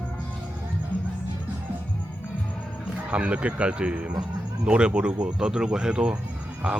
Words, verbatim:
밤 늦게까지 막 노래 부르고 떠들고 해도 아무